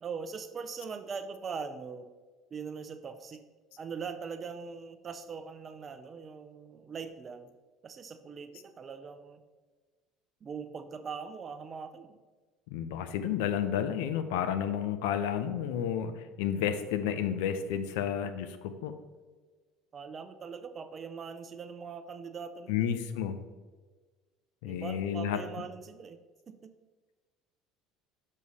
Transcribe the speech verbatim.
Oo, sa sports naman kahit papaano, 'di naman siya toxic. Ano lang talagang trash talk-an lang na ano, yung light lang. Kasi sa pulitika talagang buong pagkatao mo hahamakin. Iba kasi dun dalang-dala, eh, 'no? Para namang akala mo invested na invested sa Diyos ko po. Akala mo talaga papayamanin sila ng mga kandidato nila, eh. Mismo. Eh, paano kung Eh, lahat papayamanin sila, eh?